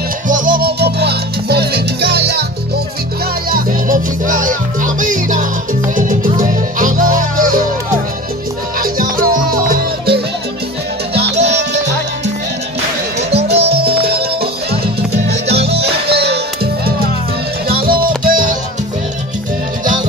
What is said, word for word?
Amina.